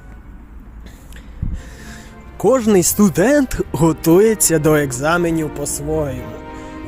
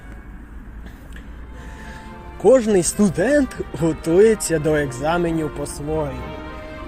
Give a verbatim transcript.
Кожний студент готується до екзаменів по-своєму.